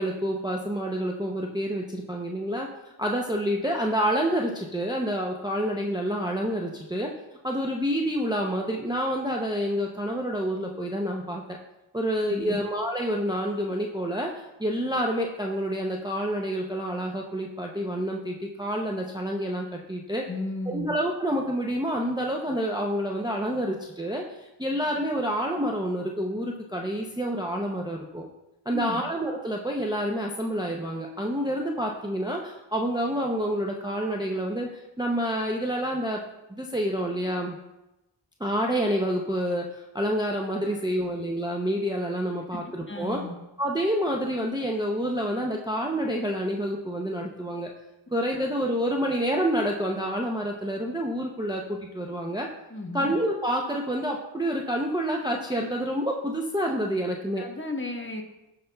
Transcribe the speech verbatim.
ளுக்கும், பசுமாடுகளுக்கும் ஒரு பேரு வச்சிருப்பாங்க இல்லைங்களா? அத சொல்லிட்டு அந்த அலங்கரிச்சுட்டு, அந்த கால்நடைகள் எல்லாம் அலங்கரிச்சுட்டு, அது ஒரு வீதி உலா மாதிரி நான் வந்து அத எங்க கணவரோட ஊர்ல போய் தான் நான் பார்த்தேன். ஒரு எ ம். மாலை ஒரு நான்கு மணி போல எல்லாருமே தங்களுடைய அந்த கால்நடைகளுக்கெல்லாம் அழகா குளிப்பாட்டி, வண்ணம் தீட்டி, கால்ல அந்த சலங்கையெல்லாம் கட்டிட்டு, எந்த ம். அளவுக்கு நமக்கு முடியுமோ, அந்த அளவுக்கு அந்த அவங்கள வந்து அலங்கரிச்சுட்டு, எல்லாருமே ஒரு ஆலமரம் ஒண்ணு இருக்கு. ஊருக்கு கடைசியா ஒரு ஆலமரம் இருக்கும். அந்த ம். ஆலமரத்துல போய் எல்லாருமே அசெம்பிள் ஆயிருவாங்க. அங்கருந்து பார்த்தீங்கன்னா, அவங்க அவங்க அவங்க அவங்களோட கால்நடைகள வந்து நம்ம இதுலலாம் அந்த இது செய்றோம் இல்லையா? ஆடை அணிவகுப்பு அலங்காரம் மாதிரி செய்வோம் இல்லைங்களா? மீடியாலலாம் நம்ம பார்த்துருப்போம். ஆ. அதே மாதிரி வந்து எங்க ஊர்ல வந்து அந்த கால்நடைகள் அணிவகுப்பு வந்து நடத்துவாங்க. குறைந்தது ஒரு ஒரு மணி நேரம் நடக்கும். அந்த ஆலமரத்திலருந்து ஊருக்குள்ள கூட்டிட்டு வருவாங்க. ம்ஹ்ம். கண்ணுல பார்க்கறக்கு வந்து அப்படி ஒரு கண்கொள்ளா காட்சியா இருந்தது. அது ரொம்ப புதுசா இருந்தது எனக்குமே. அதானே!